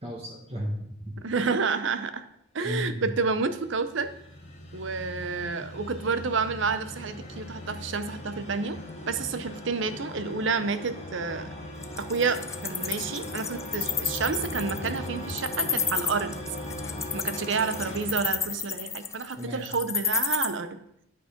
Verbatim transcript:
كوثر. كنت بموت في كوثر و... وكنت برضو بعمل معاها نفس حالات الكيوت، احطها في الشمس احطها في البانيو. بس السلحفتين ماتوا. الاولى ماتت اخويا كان ماشي، انا كنت الشمس كان مكانها فين في الشقه، كانت على الارض، ما كانتش جايه على ترابيزه ولا على كرسي ولا اي حاجه، فانا حطيت الحوض بتاعها على الارض.